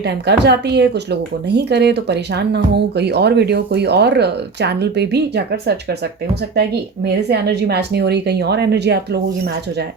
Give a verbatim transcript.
Time कर जाती है, कुछ लोगों को नहीं करे, तो परेशान ना हो, कोई और वीडियो कोई और चैनल पे भी जाकर सर्च कर सकते हैं। हो सकता है कि मेरे से एनर्जी मैच नहीं हो रही, कहीं और एनर्जी आप लोगों की मैच हो जाए।